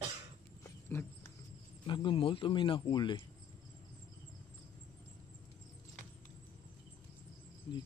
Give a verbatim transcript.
Nag, nag-molt o may nahuli? Hindi